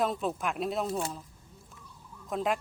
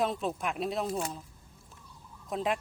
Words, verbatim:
ต้องปลูกผักนี่ไม่ต้องห่วงหรอกคนรัก